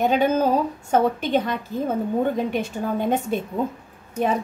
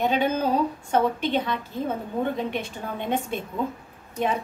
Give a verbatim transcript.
ಎರಡನ್ನೂ ಸಹ ಒಟ್ಟಿಗೆ ಹಾಕಿ ಒಂದು ಮೂರು ಗಂಟೆಯಷ್ಟು ನಾವು ನೆನೆಸಬೇಕು. ಈ